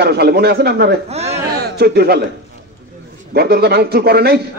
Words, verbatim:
সালে মনে আছে না আপনারে? চোদ্দ সালে ঘর দরজা ভাঙচুর করে নাই?